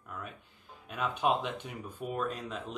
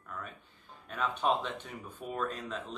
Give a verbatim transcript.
All right, and I've taught that to him before, and that